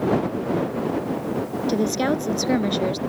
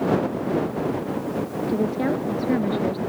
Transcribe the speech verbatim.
To the scouts and skirmishers,